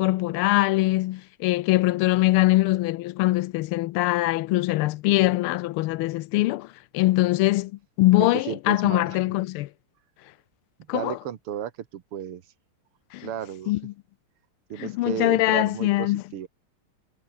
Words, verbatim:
corporales, eh, que de pronto no me ganen los nervios cuando esté sentada y cruce las piernas o cosas de ese estilo. Entonces, Que te voy a sientas mal. tomarte el consejo. Dale ¿Cómo? con toda que tú puedes. Claro, Sí, tienes muchas que entrar muy gracias. positivo.